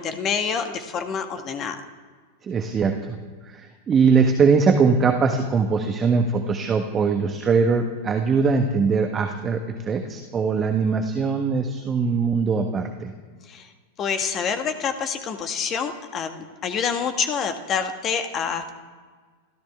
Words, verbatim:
intermedio de forma ordenada. Es cierto. ¿Y la experiencia con capas y composición en Photoshop o Illustrator ayuda a entender After Effects o la animación es un mundo aparte? Pues saber de capas y composición uh, ayuda mucho a adaptarte a